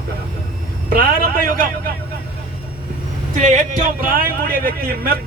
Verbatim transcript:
പ്രാരംഭ യുഗം ഏറ്റവും പ്രായം കൂടിയ വ്യക്തി